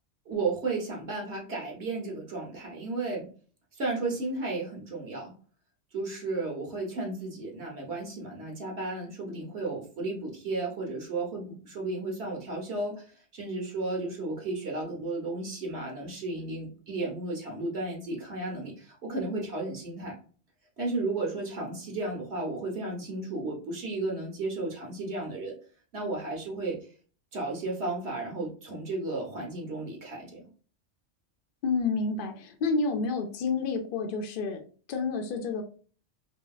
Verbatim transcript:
我会想办法改变这个状态。因为虽然说心态也很重要，就是我会劝自己，那没关系嘛，那加班说不定会有福利补贴，或者说会说不定会算我调休，甚至说就是我可以学到更多的东西嘛，能适应一定一点工作强度，锻炼自己抗压能力，我可能会调整心态。但是如果说长期这样的话，我会非常清楚，我不是一个能接受长期这样的人，那我还是会找一些方法，然后从这个环境中离开，这样。嗯，明白。那你有没有经历过，就是真的是这个